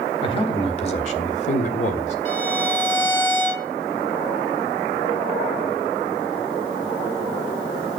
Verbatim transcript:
I had in my possession the thing that was.